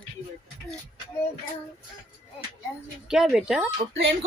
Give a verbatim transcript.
क्या बेटा?